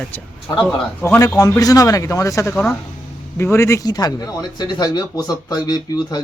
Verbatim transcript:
আচ্ছা, ছটা ভাড়া আছে। ওখানে কম্পিটিশন হবে নাকি তোমাদের সাথে কোনো? বিপরীতে কি থাকবে? অনেক সেটই থাকবে, প্রসাদ থাকবে, পিউ থাকবে।